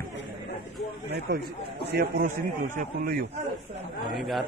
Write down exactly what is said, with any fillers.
May pag siya puro singko, siya tuloy.